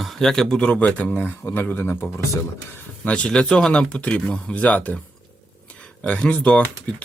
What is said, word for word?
Як я буду робити, мене одна людина попросила. Значить, для цього нам потрібно взяти гніздо під